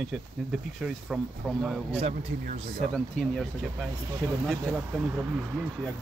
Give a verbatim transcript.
The picture is from from uh, seventeen years ago. seventeen years ago. siedemnaście lat temu zrobili zdjęcie, jak